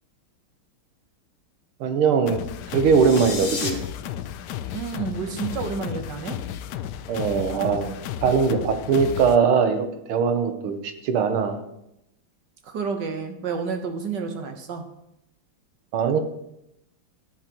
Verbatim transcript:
안녕. 되게 오랜만이다, 그지? 음, 뭘 진짜 오랜만에 만나네? 어, 아, 사는 게 바쁘니까 이렇게 대화하는 것도 쉽지가 않아. 그러게. 왜 오늘 또 무슨 일로 전화했어? 아니,